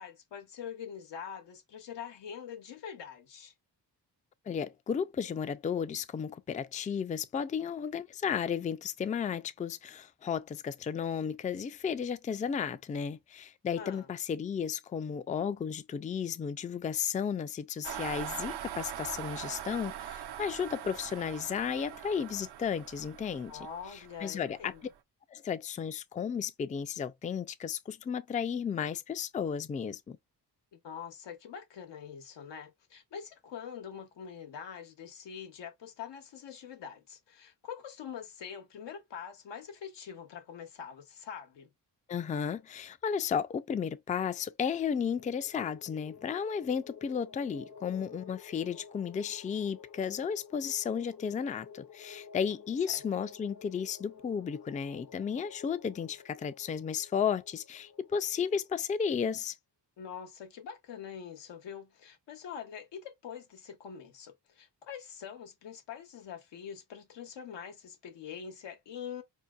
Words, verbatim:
atividades podem ser organizadas para gerar renda de verdade. Olha, grupos de moradores, como cooperativas, podem organizar eventos temáticos, rotas gastronômicas e feiras de artesanato, né? Daí também Ah, parcerias como órgãos de turismo, divulgação nas redes sociais e capacitação em gestão ajuda a profissionalizar e atrair visitantes, entende? olha, Mas olha, entendo. apresentar as tradições como experiências autênticas costuma atrair mais pessoas mesmo. Nossa, que bacana isso, né? Mas e quando uma comunidade decide apostar nessas atividades? Qual costuma ser o primeiro passo mais efetivo para começar, você sabe? Aham. Olha só, o primeiro passo é reunir interessados, né, para um evento piloto ali, como uma feira de comidas típicas ou exposição de artesanato. Daí isso Certo. mostra o interesse do público, né, e também ajuda a identificar tradições mais fortes e possíveis parcerias. Nossa, que bacana isso, viu? Mas olha, e depois desse começo? Quais são os principais desafios para transformar essa experiência em